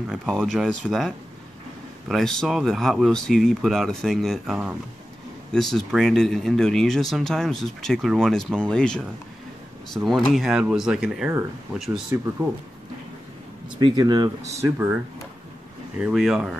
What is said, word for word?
I apologize for that. But I saw that Hot Wheels T V put out a thing that um, this is branded in Indonesia sometimes. This particular one is Malaysia. So the one he had was like an error, which was super cool. Speaking of super, here we are.